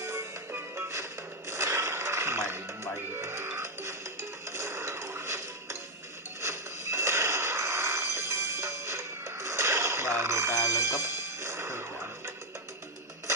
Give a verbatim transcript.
Mày mày và người ta lên cấp